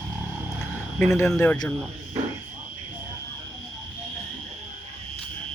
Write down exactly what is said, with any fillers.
বিনোদন দেওয়ার জন্য।